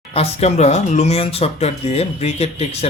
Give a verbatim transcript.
আজকে আমরা Lumion software দিয়ে ব্রিকেট টেক্সের